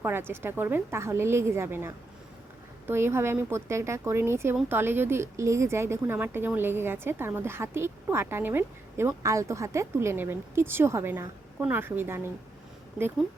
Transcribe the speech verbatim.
করার চেষ্টা করবেন, তাহলে লেগে যাবে না। তো এইভাবে আমি প্রত্যেকটা করে নিয়েছি এবং তলে যদি লেগে যায়, দেখুন আমারটা যেমন লেগে গেছে, তার মধ্যে হাতে একটু আটা নেবেন এবং আলতো হাতে তুলে নেবেন, কিচ্ছু হবে না, কোনো অসুবিধা নেই। দেখুন